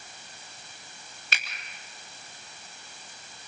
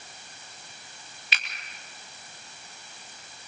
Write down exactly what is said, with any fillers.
(no speech)